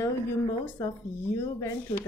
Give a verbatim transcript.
You, most of you went to the